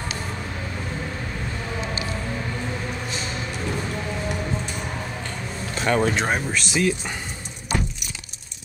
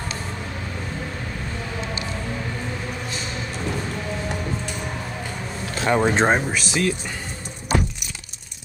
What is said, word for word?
Power driver seat.